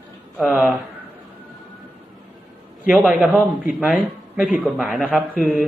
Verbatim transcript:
เอ่อเคี้ยวใบกระท่อมผิดไหมไม่ผิดกฎหมายนะครับคือ